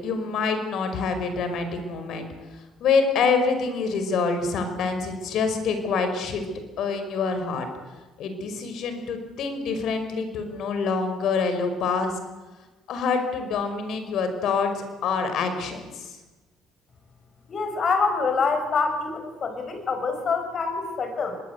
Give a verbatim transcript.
You might not have a dramatic moment where everything is resolved. Sometimes it's just a quiet shift uh, in your heart, a decision to think differently, to no longer allow past hurt to dominate your thoughts or actions. Yes, I have realized that even forgiving ourselves can be subtle.